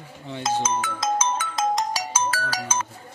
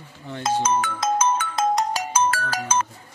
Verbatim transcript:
Ay zor.